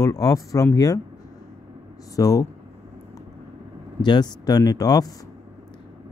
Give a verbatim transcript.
control off from here, so just turn it off.